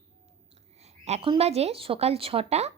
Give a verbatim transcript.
এখন বাজে সকাল ছটা